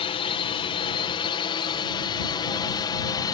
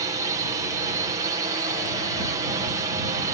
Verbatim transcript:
(no speech)